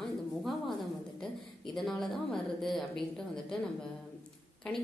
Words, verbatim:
இந்த முகவாதம் வந்துட்டு இதனால தான் வருது அப்படின்ட்டு வந்துட்டு நம்ம